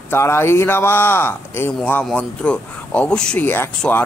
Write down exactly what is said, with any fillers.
তারাই নামা এই মহামন্ত্র অবশ্যই একশো আট